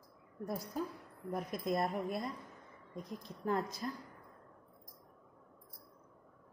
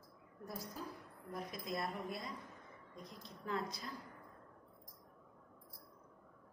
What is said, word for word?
दोस्तों बर्फी तैयार हो गया है, देखिए कितना अच्छा